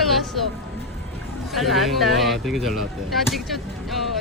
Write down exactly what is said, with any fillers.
나왔어. 잘 나왔다. 와, 되게 잘 나왔다. 나 직접 어,